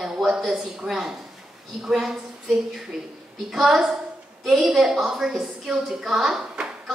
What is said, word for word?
And what does he grant? He grants victory. Because David offered his skill to God,